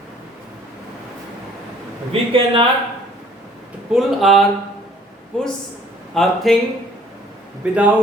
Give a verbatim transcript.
We cannot pull or push a thing without